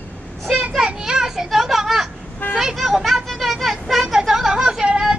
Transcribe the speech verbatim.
现在你要选总统了，所以这我们要针对这三个总统候选人